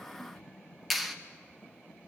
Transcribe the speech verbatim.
(no speech)